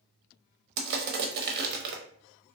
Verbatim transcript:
(no speech)